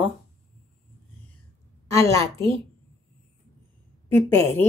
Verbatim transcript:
αλάτι, πιπέρι,